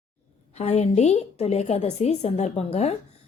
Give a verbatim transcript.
Hi అండి. తొలి ఏకాదశి సందర్భంగా